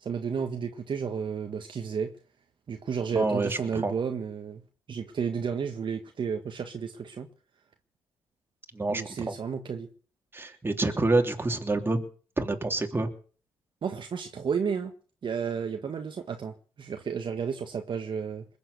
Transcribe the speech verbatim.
ça m'a donné envie d'écouter genre, heu, bah, ce qu'il faisait. Du coup, genre, j'ai Non, attendu ouais, je son comprends. album, heu, j'ai écouté les deux derniers, je voulais écouter, heu, Recherche et Destruction. Non, je Donc c'est c'est comprends. vraiment quali. Et Tiakola, du coup, son album, tu en as pensé quoi? Moi franchement j'ai trop aimé, hein. Il y a il y a pas mal de sons. Attends, je vais re je vais regarder sur sa page, heu